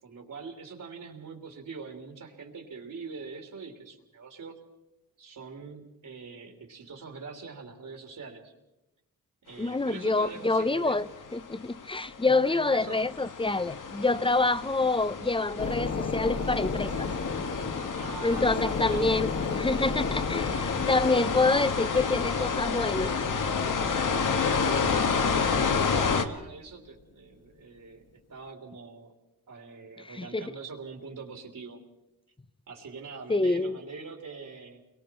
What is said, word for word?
Por lo cual, eso también es muy positivo. Hay mucha gente que vive de eso y que sus negocios son eh, exitosos gracias a las redes sociales. Eh, Bueno, por eso yo, también es yo vivo, positivo. yo vivo de redes sociales. Yo trabajo llevando redes sociales para empresas. Entonces también, también puedo decir que tiene cosas buenas. Además de eso, te- eh, eh, estaba como eh, recalcando eso como un punto positivo. Así que nada, me alegro, me Sí, alegro que,